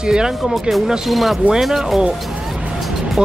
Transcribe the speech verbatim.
consideran como que una suma buena o